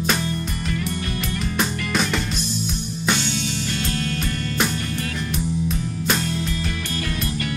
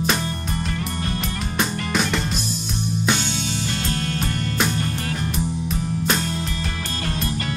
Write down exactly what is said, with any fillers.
(no speech)